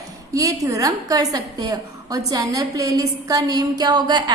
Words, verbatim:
ये थ्योरम कर सकते हैं। और चैनल प्लेलिस्ट का नेम क्या होगा?